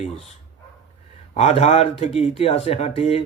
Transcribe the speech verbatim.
আধার থেকে ইতিহাসে হাঁটে